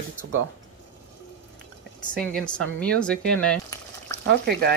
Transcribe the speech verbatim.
ready to go. Singing some music in there. Okay guys.